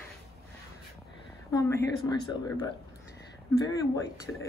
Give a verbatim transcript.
Well, my hair is more silver, but I'm very white today.